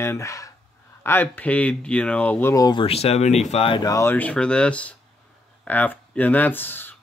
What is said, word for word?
And I paid, you know, a little over seventy-five dollars for this. After, and that's